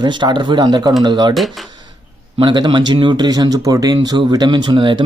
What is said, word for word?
starter feed అందరికాడ ఉండదు కాబట్టి మనకైతే మంచి న్యూట్రిషన్స్, ప్రోటీన్స్, విటమిన్స్ ఉన్నదైతే